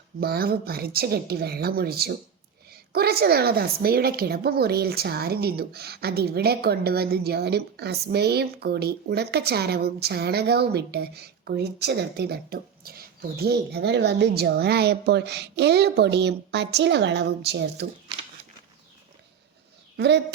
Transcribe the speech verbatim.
മാവ് പറിച്ചു കെട്ടി വെള്ളമൊഴിച്ചു. കുറച്ചു നാൾ അത് അസ്മയുടെ കിടപ്പുമുറിയിൽ ചാരി നിന്നു. അതിവിടെ കൊണ്ടുവന്ന് ഞാനും അസ്മയും കൂടി ഉണക്കച്ചാരവും ചാണകവും ഇട്ട് കുഴിച്ചു നിർത്തി നട്ടു. പുതിയ ഇലകൾ വന്ന് ജോറായപ്പോൾ എള്ളുപൊടിയും പച്ചില വളവും ചേർത്തു. വൃത്തി